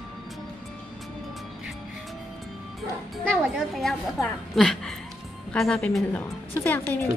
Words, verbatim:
那我就这样子画。我看它背面是什么？是这样背面。